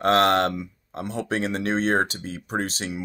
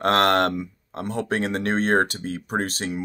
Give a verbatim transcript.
Um, I'm hoping in the new year to be producing